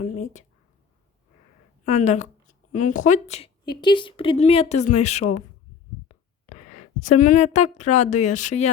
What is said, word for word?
пам'ять. Надо, ну, хоч якісь предмети знайшов. Це мене так радує, що я